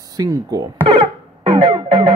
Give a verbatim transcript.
cinco.